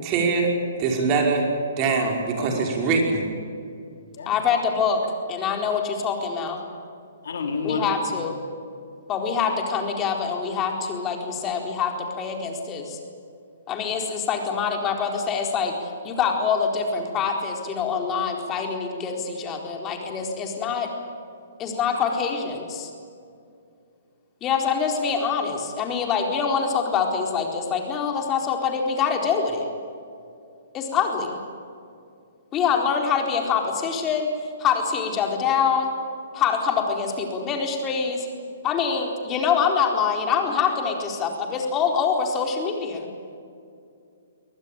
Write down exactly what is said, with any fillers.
Tear this letter down because it's written. I read the book and I know what you're talking about. I don't even We have to. But we have to come together and we have to, like you said, we have to pray against this. I mean, it's it's like demonic. My brother said, it's like you got all the different prophets, you know, online fighting against each other. Like, and it's it's not it's not Caucasians. You know what I'm saying? I'm just being honest. I mean, like, we don't want to talk about things like this. Like, no, that's not so, but it, we got to deal with it. It's ugly. We have learned how to be in competition, how to tear each other down, how to come up against people's ministries. I mean, you know, I'm not lying. I don't have to make this stuff up. It's all over social media.